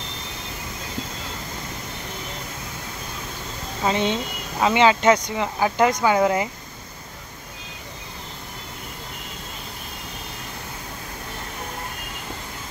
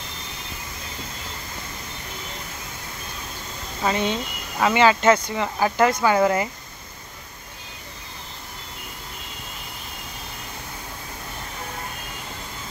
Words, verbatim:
आणि आम्ही अठ्ठावीस अठ्ठावीस माळ्यावर आहे.